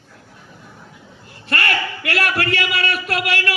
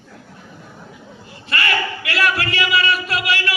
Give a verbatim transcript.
સાહેબ પેલા ફળિયામાં રસ્તો બન્યો